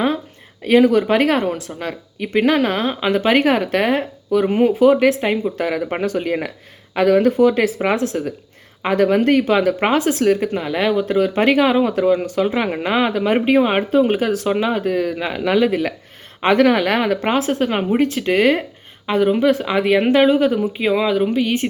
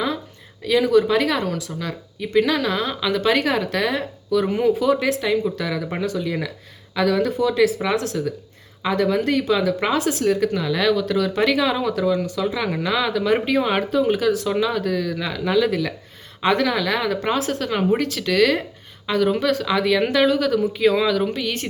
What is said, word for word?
எனக்கு ஒரு பரிகாரம் ஒன்று சொன்னார். இப்போ என்னன்னா அந்த பரிகாரத்தை ஒரு மூ ஃபோர் டேஸ் டைம் கொடுத்தாரு அதை பண்ண சொல்லி. என்ன அது வந்து ஃபோர் டேஸ் ப்ராசஸ். அது அதை வந்து இப்போ அந்த ப்ராசஸில் இருக்கிறதுனால ஒருத்தர் ஒரு பரிகாரம் ஒருத்தர் ஒன்று சொல்கிறாங்கன்னா அதை மறுபடியும் அடுத்தவங்களுக்கு அது சொன்னால் அது ந நல்லதில்லை. அதனால் அந்த ப்ராசஸை நான் முடிச்சுட்டு அது ரொம்ப அது எந்த அளவுக்கு அது முக்கியம், அது ரொம்ப ஈஸி